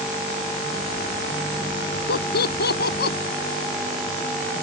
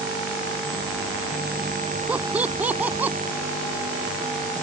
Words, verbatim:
(no speech)